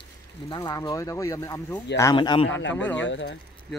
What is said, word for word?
Mình đang làm rồi, đâu có giờ mình âm xuống. Giờ à mình âm. Làm xong hết rồi. Thôi.